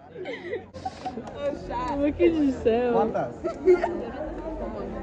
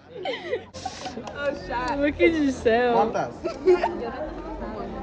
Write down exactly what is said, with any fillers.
Oh, shot. Look at yourself.